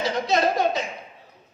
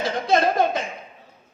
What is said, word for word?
Ada, ada, ada.